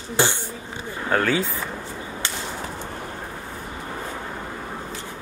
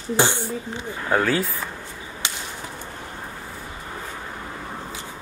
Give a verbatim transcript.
A leaf?